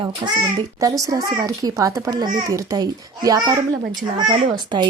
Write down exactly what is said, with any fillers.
అవకాశం ఉంది. ధనుసు రాశి వారికి పాత పనులన్నీ తీరుతాయి. వ్యాపారంలో మంచి లాభాలు వస్తాయి.